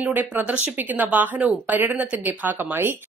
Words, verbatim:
ിലൂടെ പ്രദർശിപ്പിക്കുന്ന വാഹനവും പര്യടനത്തിന്റെ ഭാഗമായി.